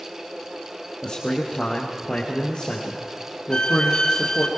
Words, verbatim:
A sprig of thyme, planted in the center, will furnish support